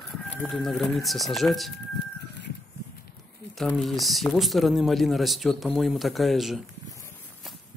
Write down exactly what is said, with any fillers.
Буду на границе сажать. Там и с его стороны малина растет, по-моему, такая же.